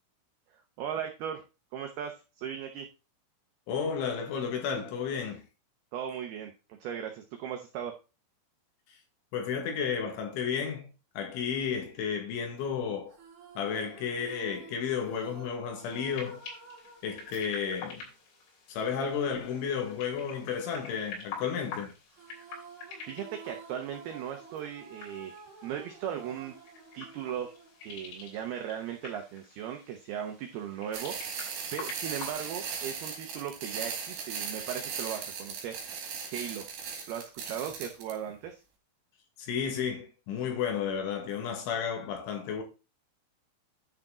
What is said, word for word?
Hola Héctor, ¿cómo estás? Soy Iñaki. Hola, Leopoldo, ¿qué tal? ¿Todo bien? Todo muy bien, muchas gracias. ¿Tú cómo has estado? Pues fíjate que bastante bien. Aquí este, viendo a ver qué, qué videojuegos nuevos han salido. Este, ¿sabes algo de algún videojuego interesante actualmente? Fíjate que actualmente no estoy, eh, no he visto algún título que me llame realmente la atención, que sea un título nuevo, pero sin embargo es un título que ya existe y me parece que lo vas a conocer. Halo. ¿Lo has escuchado? ¿Si has jugado antes? Sí, sí, muy bueno, de verdad. Tiene una saga bastante buena.